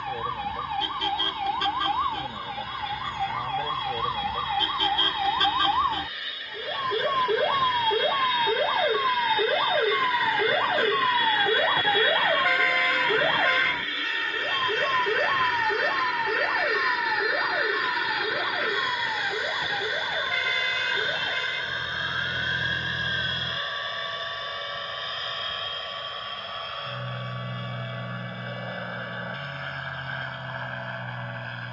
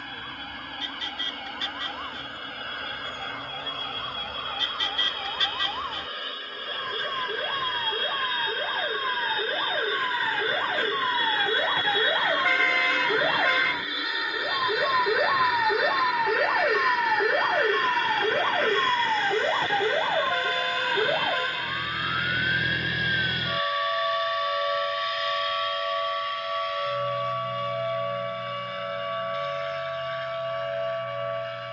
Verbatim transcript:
(no speech)